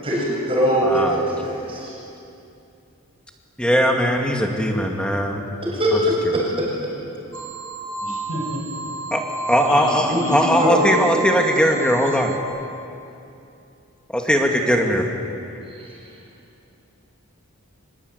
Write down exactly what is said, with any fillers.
Uh, yeah, man, he's a demon, man. I'll just give it. I'll, I'll, I'll, I'll, I'll, see if, I'll see if I can get him here. Hold on. I'll see if I can get him here.